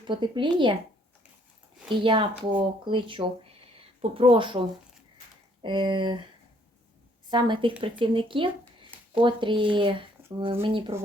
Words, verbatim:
потепліє, і я покличу, попрошу е, саме тих працівників, котрі мені проводять